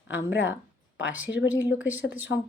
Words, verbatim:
আমরা পাশের বাড়ির লোকের সাথে সম্পর্ক